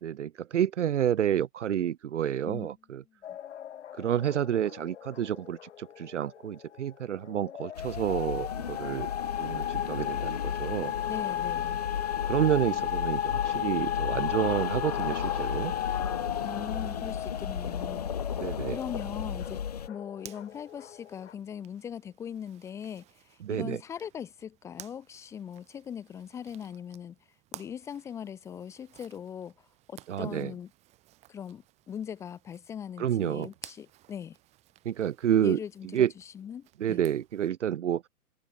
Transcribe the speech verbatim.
네네. 그러니까 페이팔의 역할이 그거예요. 음. 그 그런 회사들의 자기 카드 정보를 직접 주지 않고 이제 페이팔을 한번 거쳐서 이거를 돈을 지불하게 된다는 거죠. 네네. 그런 면에 있어서는 이제 확실히 더 안전하거든요 실제로. 음 그럴 수 있겠네요. 네네. 그러면 이제 뭐 이런 프라이버시가 굉장히 문제가 되고 있는데 이런 네네. 사례가 있을까요? 혹시 뭐 최근에 그런 사례나 아니면은 우리 일상생활에서 실제로 아 네. 어떤 그런 문제가 발생하는지 그럼요. 혹시 네. 그러니까 그 예를 좀 들어 이게 주시면 네. 네네. 그러니까 일단 뭐